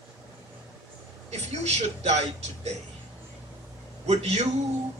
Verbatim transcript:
If you should die today, would you